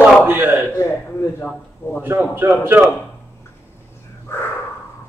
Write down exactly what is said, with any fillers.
Stop the edge. Okay, I'm gonna jump. Hold on. Jump, jump, jump.